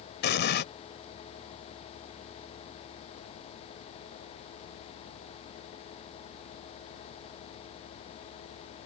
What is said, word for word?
(no speech)